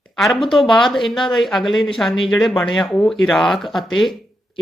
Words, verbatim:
ਅਰਬ ਤੋਂ ਬਾਅਦ ਇਹਨਾਂ ਦੇ ਅਗਲੇ ਨਿਸ਼ਾਨੇ ਜਿਹੜੇ ਬਣੇ ਆ ਉਹ ਇਰਾਕ ਅਤੇ